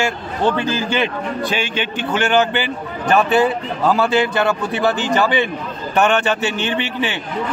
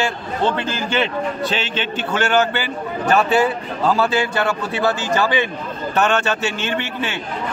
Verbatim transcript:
ওপিডির gate, সেই গেটটি খুলে রাখবেন যাতে আমাদের যারা প্রতিবাদী যাবেন তারা যাতে নির্বিঘ্নে